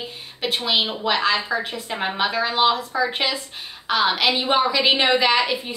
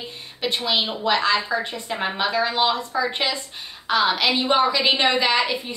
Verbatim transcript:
between what I've purchased and my mother-in-law has purchased. Um, and you already know that if you